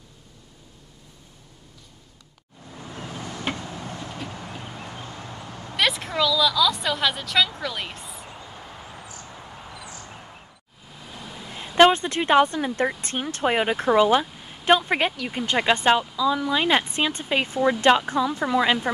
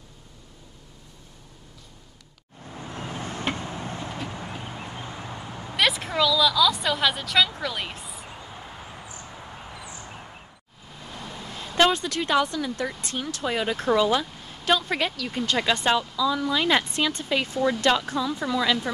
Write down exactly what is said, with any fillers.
This Corolla also has a trunk release. That was the two thousand thirteen Toyota Corolla. Don't forget, you can check us out online at Santa Fe Ford dot com for more information.